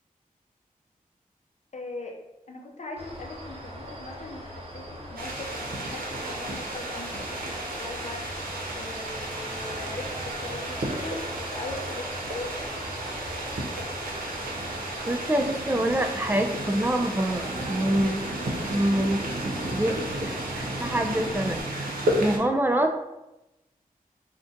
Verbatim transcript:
إيه، انا كنت عايزه اسالك، انت عمرك مثلا اتحطيتي في موقف او في حاجه معينه مثلا كنت محتاجه وعرفتي تتصرفي فيه واول تصرف ايه كان؟ بصي يا ستي، وانا حياتي كلها مغامرة من من ابتدائي لحد ثانوي، مغامرات.